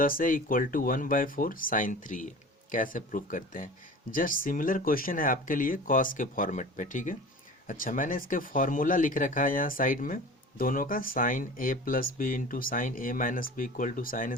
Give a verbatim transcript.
दस है equal to one by four sine three है। कैसे प्रूव करते हैं, जस्ट सिमिलर क्वेश्चन है आपके लिए कॉस के फॉर्मेट पे, ठीक है। अच्छा, मैंने इसके फॉर्मूला लिख रखा है यहाँ साइड में, दोनों का sign A plus B into sine A minus B equal to sign